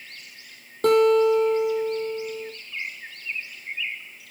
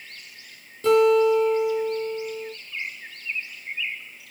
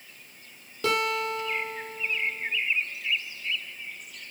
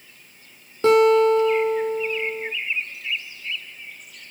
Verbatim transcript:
(no speech)